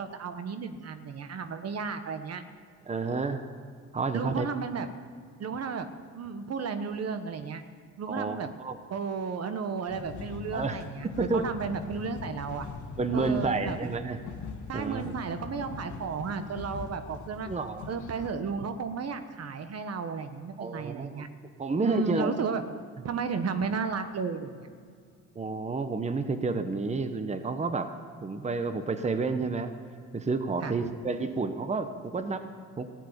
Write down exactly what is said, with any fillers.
เราจะเอาอันนี้หนึ่งอันอย่างเงี้ยอ่ะมันไม่ยากอะไรเงี้ยเออเขาอาจจะลุงเข้าใจเขาทำเป็นแบบลุงเขาทำแบบพูดอะไรไม่รู้เรื่องอะไรเงี้ยลุงเขาทำแบบโอ้อโนอะไรแบบไม่รู้เรื่องอะไรเงี้ยเขาทำเป็นแบบไม่รู้เรื่องใส่เราอ่ะเป็นเมินใส่ใช่ไหมใช่เมินใส่แล้วก็ไม่ยอมขายของอ่ะจนเราแบบบอกเพื่อนว่าเออไปเถอะลุงเขาคงไม่อยากขายให้เราอะไรเงี้ยไม่เป็นไรอะไรเงี้ยผมไม่เคยเจอเรารู้สึกว่าแบบทำไมถึงทำไม่น่ารักเลยโอ้ผมยังไม่เคยเจอแบบนี้ส่วนใหญ่เขาก็แบบผมไปผมไปเซเว่นใช่ไหมไปซื้อของที่เป็นญี่ปุ่นเขาก็ผมก็นับผม